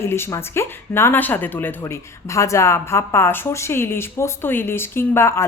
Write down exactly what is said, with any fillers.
ইলিশ মাছকে নানা স্বাদে তুলে ধরি। ভাজা, ভাপা, সর্ষে ইলিশ, পোস্ত ইলিশ কিংবা